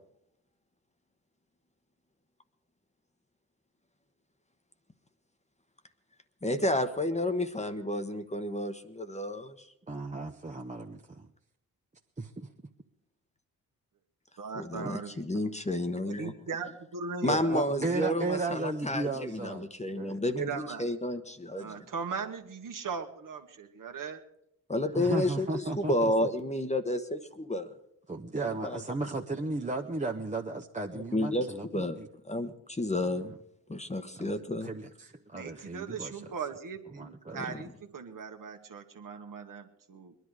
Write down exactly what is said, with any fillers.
مهدی حرفای اینا رو میفهمی بازی میکنی باشون داداش؟ من حرف همه رو میفهم. خدا وکیلی این کینا اینو من مازیار رو مثلا ترجیح میدم به کینا. ببین این کینا چی آجی تا من دیدی شاغلام شدی. آره حالا بینشون چیز خوبه. این میلاد اسش خوبه. خب دیگه اصلا به خاطر میلاد میرم. میلاد از قدیمی میلاد خوبه. هم چیزه با شخصیت خیلی آره خیلی داداشون بازی تعریف میکنی برای بچه ها که من اومدم تو